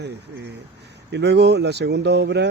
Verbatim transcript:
Eh, y luego la segunda obra